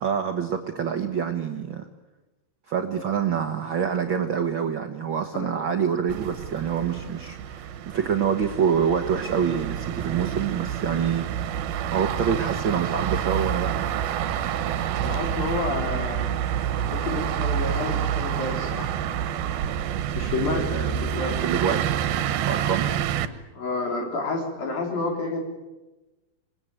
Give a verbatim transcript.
اه آه، بالظبط كلعيب يعني. فردي فعلا هيعلى جامد قوي قوي يعني. هو اصلا عالي اوريدي، بس يعني هو مش مش الفكره ان هو جه في وقت وحش قوي للسيتي في الموسم، بس يعني هو ابتدى يتحسن مش عنده شويه وانا بقى. انا حاسس ان هو آه، ممكن يوصل يعمل ارقام كويسه، مش في المركز بس في الاجوان ارقام. اه انا حاسس انا حاسس ان هو كده كده